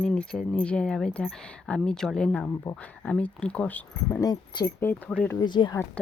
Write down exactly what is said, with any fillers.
নিচে নিচে যাবে, যা আমি জলে নামবো। আমি কষ্ট মানে চেপে ধরে রয়েছি হাতটা